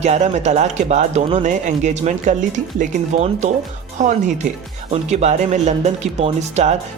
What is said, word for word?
ग्यारह में तलाक के बाद दोनों ने एंगेजमेंट कर ली थी, लेकिन वॉन तो हॉर्न ही थे। उनके बारे में लंदन की पॉर्न स्टार